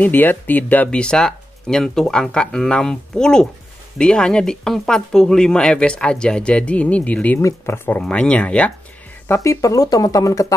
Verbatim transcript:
Ini dia tidak bisa nyentuh angka enam puluh. Dia hanya di empat puluh lima F P S aja. Jadi ini di limit performanya ya. Tapi perlu teman-teman ketahui